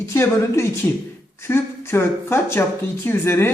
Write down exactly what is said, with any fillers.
ikiye bölündü iki. Küp kök kaç yaptı? iki üzeri